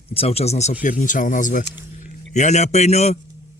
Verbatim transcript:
I cały czas nas opiernicza o nazwę jalapeno.